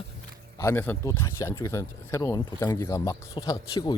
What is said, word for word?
안에서는 또 다시 안쪽에서는 새로운 도장지가 막 솟아치고